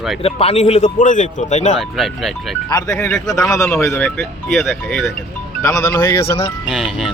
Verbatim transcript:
Right, এটা পানি হলে তো পড়ে যেত, তাই না? Right right right right. আর দেখেন এটা একটা দানা দানা হয়ে যাবে, একটা ইয়ে দেখে, এই দেখেন দানা দানা হয়ে গেছে না? হ্যাঁ হ্যাঁ